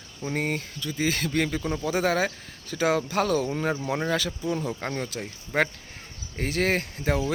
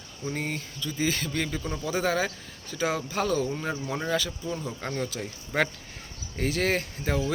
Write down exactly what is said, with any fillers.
উনি যদি বিএনপির কোনো পদে দাঁড়ায় সেটা ভালো, ওনার মনের আশা পূরণ হোক, আমিও চাই। বাট এই যে দ্য